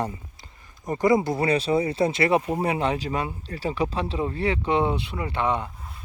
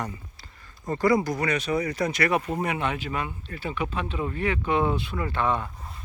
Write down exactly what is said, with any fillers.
어, 그런 부분에서 일단 제가 보면 알지만 일단 그 판대로 위에 거 순을 다